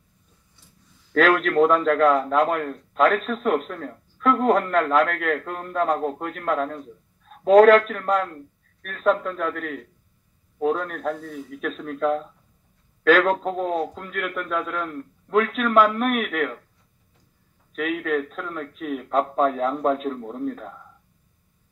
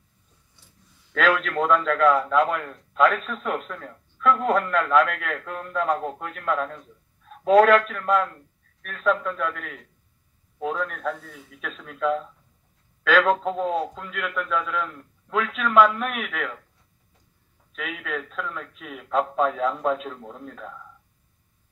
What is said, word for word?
배우지 못한 자가 남을 가르칠 수 없으며 흑우 헛날 남에게 험담하고 거짓말하면서 모략질만 일삼던 자들이 옳은 일 할 일이 있겠습니까? 배고프고 굶주렸던 자들은 물질 만능이 되어 제 입에 털어넣기 바빠 양보할 줄 모릅니다.